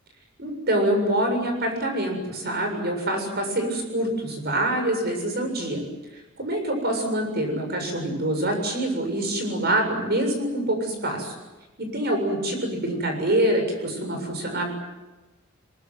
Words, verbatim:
Então, eu moro em apartamento, sabe? Eu faço passeios curtos várias vezes ao dia. Como é que eu posso manter o meu cachorro idoso ativo e estimulado, mesmo com pouco espaço? E tem algum tipo de brincadeira que costuma funcionar?